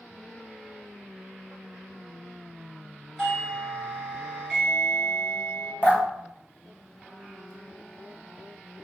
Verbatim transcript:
(no speech)